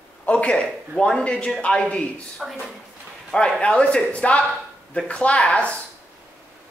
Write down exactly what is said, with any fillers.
Okay, one-digit I Ds. Okay. All right, now listen, stop. The class